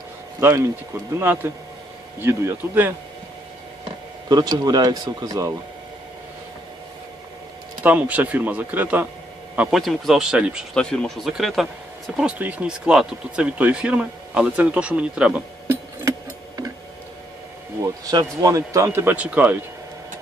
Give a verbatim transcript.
Дав він мені ті координати, їду я туди. Коротше говоря, як все вказало. Там взагалі фірма закрита, а потім казав ще ліпше, що та фірма, що закрита, це просто їхній склад, тобто це від тої фірми, але це не те, що мені треба. От. Шеф дзвонить, там тебе чекають.